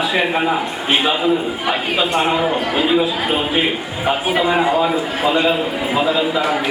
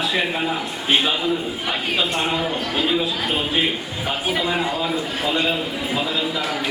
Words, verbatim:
రాష్ట్రీయంగా ఈ క్లబ్ను అత్యుత స్థానంలో ముందుకు వస్తుంచి అద్భుతమైన అవార్డు పొందగల పొందగలుగుతారని